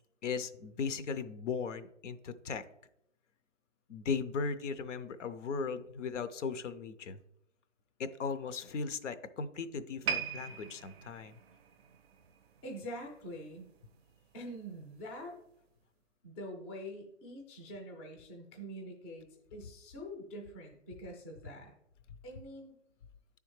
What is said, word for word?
is basically born into tech. They barely remember a world without social media. It almost feels like a completely different language sometimes. Exactly. And that the way each generation communicates is so different because of that. I mean,